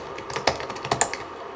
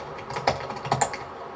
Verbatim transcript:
(no speech)